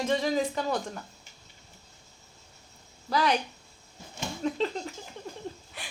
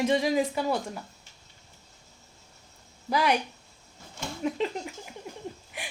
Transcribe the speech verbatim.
జోజోని తీసుకొని పోతున్నా. బాయ్.